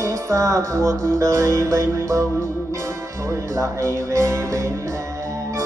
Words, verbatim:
Xa cuộc đời bênh bông tôi lại về bên em.